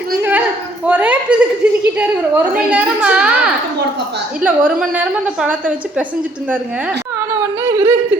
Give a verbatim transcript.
ஒரே பிதுக்கு பிதுக்கிட்டே இருக்கு. ஒரு மணி நேரமா இல்ல ஒரு மணி நேரமா அந்த பழத்தை வச்சு பிசைஞ்சிட்டு இருந்தாருங்க. ஆன உடனே இவரு